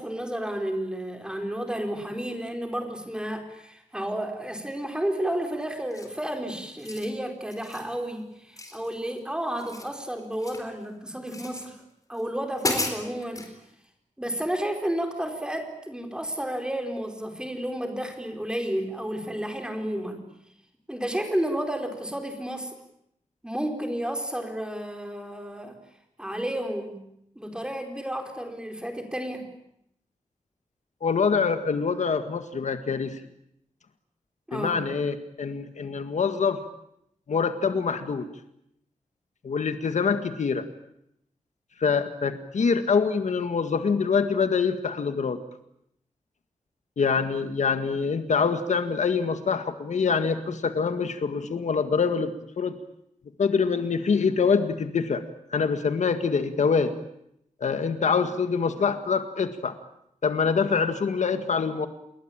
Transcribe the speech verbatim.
النظر عن عن وضع المحامين، لان برضو اسمها اصل المحامين في الاول وفي الاخر فئه مش اللي هي كادحه قوي او اللي اه هتتاثر بالوضع الاقتصادي في مصر او الوضع في مصر عموما. بس انا شايف ان اكتر فئات متاثره عليها الموظفين اللي هم الدخل القليل او الفلاحين عموما. انت شايف ان الوضع الاقتصادي في مصر ممكن يأثر عليهم بطريقه كبيره اكتر من الفئات التانية؟ هو الوضع الوضع في مصر بقى كارثي. بمعنى ايه؟ ان ان الموظف مرتبه محدود والالتزامات كتيره، فكتير قوي من الموظفين دلوقتي بدأ يفتح الادراج. يعني يعني انت عاوز تعمل اي مصلحه حكوميه، يعني القصه كمان مش في الرسوم ولا الضرائب اللي بتتفرض بقدر من ان في اتوات بتدفع. انا بسميها كده اتوات. آه انت عاوز تقضي مصلحتك ادفع. طب ما انا دافع رسوم، لا ادفع للموظف.